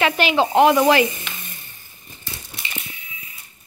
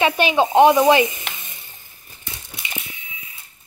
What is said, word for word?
that thing go all the way.